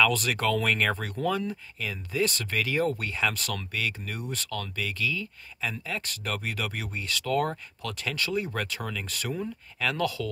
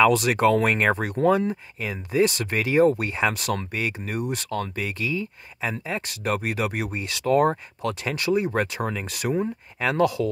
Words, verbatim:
How's it going, everyone? In this video, we have some big news on Big E, an ex-W W E star potentially returning soon, and the whole